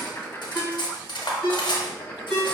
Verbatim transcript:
(no speech)